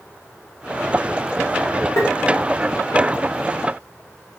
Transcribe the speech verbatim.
(no speech)